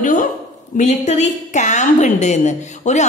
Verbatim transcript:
ഒരു military camp ഉണ്ട് എന്ന്, ഒരു